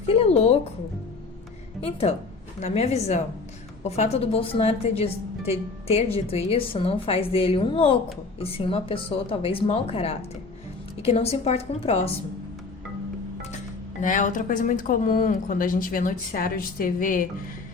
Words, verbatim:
Porque ele é louco. Então, na minha visão, o fato do Bolsonaro ter, ter, ter dito isso não faz dele um louco, e sim uma pessoa talvez mau caráter, e que não se importa com o próximo. Né? Outra coisa muito comum quando a gente vê noticiário de T V